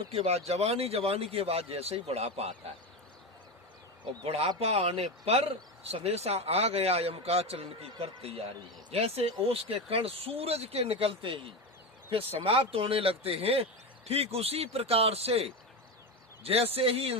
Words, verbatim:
के बाद जवानी, जवानी के बाद जैसे ही बुढ़ापा आता है, और बुढ़ापा आने पर संदेशा आ गया यम का चलन की कर तैयारी है। जैसे ओस के कण सूरज के निकलते ही फिर समाप्त होने लगते हैं, ठीक उसी प्रकार से जैसे ही